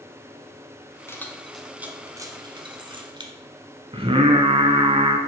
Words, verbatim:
Hmm.